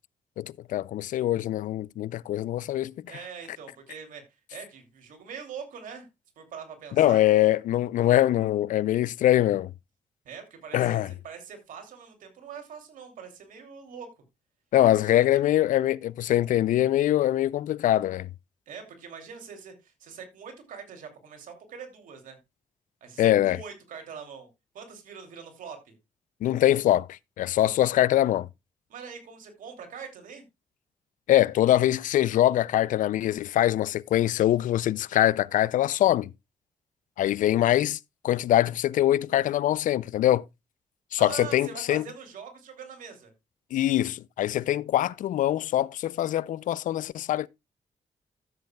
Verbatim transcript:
Eu tô, tá, comecei hoje, né? Muita coisa eu não vou saber explicar. É, então, porque é, é que jogo meio louco, né? Se for parar pra Não, pensar. é, não, não é, não, é meio estranho mesmo. É, porque parece ser, parece ser fácil ao mesmo tempo, não é fácil não, parece ser meio louco. Não, as regras é meio, é meio, é pra você entender, é meio, é meio complicado, velho. É, porque imagina você, você, você sai com oito cartas já, pra começar o poker é duas, né? Aí você sai É, com né? oito cartas na mão. Quantas viram, viram no flop? Não tem flop. É só as suas cartas na mão. Mas aí como você compra a carta daí? É, toda vez que você joga a carta na mesa e faz uma sequência, ou que você descarta a carta, ela some. Aí vem mais quantidade pra você ter oito cartas na mão sempre, entendeu? Só que você Ah, você tem vai sempre. fazendo jogos e jogando na mesa. Isso. Aí você tem quatro mãos só pra você fazer a pontuação necessária.